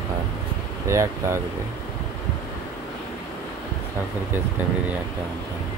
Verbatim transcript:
React ஆகுது. Sulphuric acid எப்படி react ஆகுது.